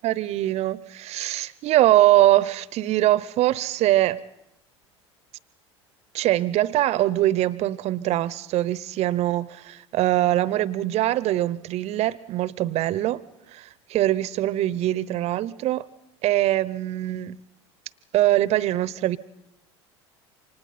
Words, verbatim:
Carino. Io ti dirò, forse, cioè, in realtà ho due idee un po' in contrasto, che siano eh, L'amore bugiardo, che è un thriller molto bello, che ho rivisto proprio ieri, tra l'altro, e mm, eh, Le pagine della nostra vita.